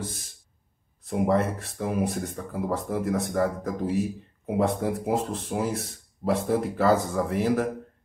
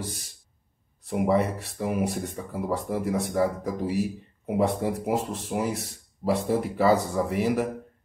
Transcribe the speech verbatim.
são bairros que estão se destacando bastante na cidade de Tatuí, com bastante construções, bastante casas à venda,